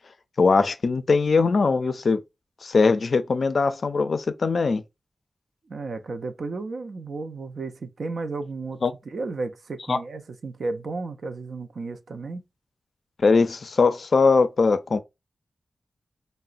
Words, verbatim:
Eu acho que não tem erro não, viu? Você serve de recomendação para você também. É, cara, depois eu eu vou, vou ver se tem mais algum outro Só, dele, velho, que você só, conhece, assim, que é bom, que às vezes eu não conheço também. peraí, só, só para